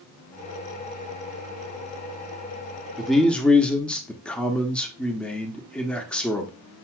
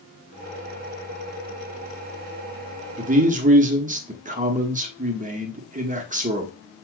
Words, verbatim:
For these reasons the Commons remained inexorable.